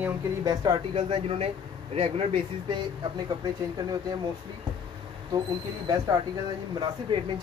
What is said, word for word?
उनके लिए best articles हैं जिन्होंने रेगुलर बेसिस पे अपने कपड़े चेंज करने होते हैं मोस्टली, तो उनके लिए बेस्ट आर्टिकल्स हैं जी, मुनासिब रेट में